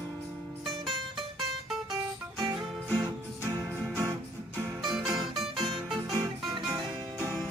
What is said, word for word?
(no speech)